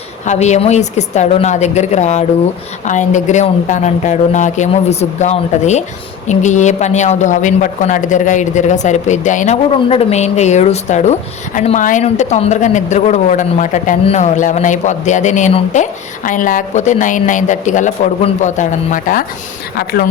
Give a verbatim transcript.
అవి ఏమో ఇసుకిస్తాడు, నా దగ్గరికి రాడు, ఆయన దగ్గరే ఉంటానంటాడు. నాకేమో విసుగ్గా ఉంటుంది. ఇంక ఏ పని అవదు, అవిని పట్టుకొని అటు తిరగా ఇటు తిరగా సరిపోయిద్ది. అయినా కూడా ఉండడు, మెయిన్గా ఏడుస్తాడు. అండ్ మా ఆయన ఉంటే తొందరగా నిద్ర కూడా పోడనమాట. టెన్ లెవెన్ అయిపోద్ది. అదే నేను ఉంటే ఆయన లేకపోతే నైన్ నైన్ థర్టీ కల్లా పడుకుని పోతాడనమాట. అట్లా